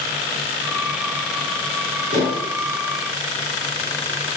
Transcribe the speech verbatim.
(no speech)